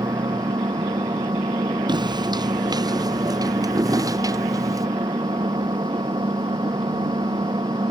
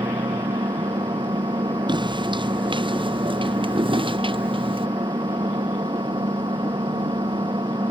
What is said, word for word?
(no speech)